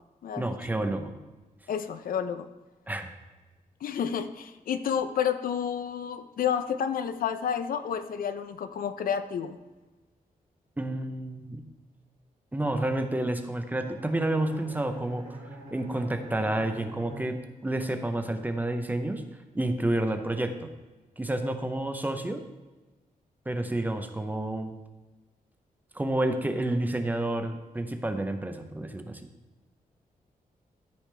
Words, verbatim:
Me da No, risa. geólogo. Eso, geólogo. Y tú, pero tú, digamos que también le sabes a eso, o él sería el único como creativo. Mm, no, realmente él es como el creativo. También habíamos pensado como en contactar a alguien como que le sepa más al tema de diseños e incluirlo al proyecto. Quizás no como socio, pero sí digamos como, como el que, el diseñador principal de la empresa, por decirlo así.